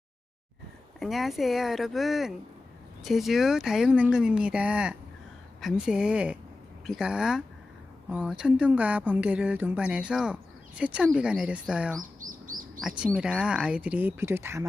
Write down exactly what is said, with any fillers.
안녕하세요, 여러분. 제주 다육능금입니다. 밤새 비가 어, 천둥과 번개를 동반해서 세찬비가 내렸어요. 아침이라 아이들이 비를 다